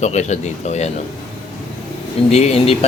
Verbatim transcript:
Ito kaysa dito, yan o. Hindi, hindi pa